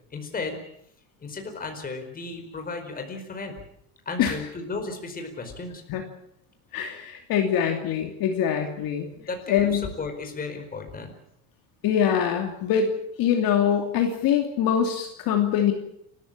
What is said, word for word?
Instead, instead of answer, they provide you a different answer to those specific questions. Exactly, exactly. That kind of And support is very important. yeah, but you know, I think most company